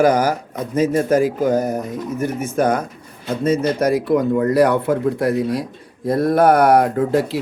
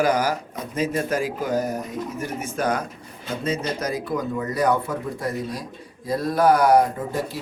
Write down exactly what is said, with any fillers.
ಹದಿನೈದನೇ ತಾರೀಕು ಇದ್ರ ದಿವಸ ಹದಿನೈದನೇ ತಾರೀಕು ಒಂದು ಒಳ್ಳೆ ಆಫರ್ ಬಿಡ್ತಾಯಿದ್ದೀನಿ. ಎಲ್ಲ ದೊಡ್ಡಕ್ಕಿ